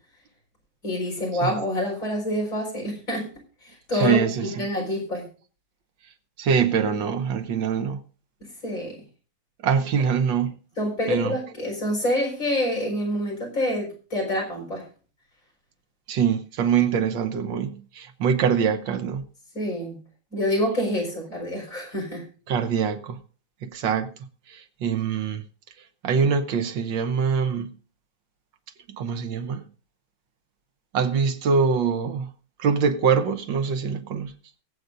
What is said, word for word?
Y dices: Sí, "Guau, ojalá fuera así de fácil". Todo lo sí, que sí, sí. tienen allí, pues. Sí, pero no, al final no. Sí. Al final no. Son películas Pero que son series que en el momento te, te atrapan, pues. sí, son muy interesantes, muy, muy cardíacas, ¿no? Sí. Yo digo que es eso, cardíaco. Cardíaco, exacto. Y, mm, hay una que se llama, ¿cómo se llama? ¿Has visto Club de Cuervos? No sé si la conoces.